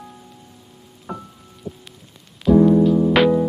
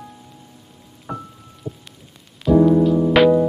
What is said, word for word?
(no speech)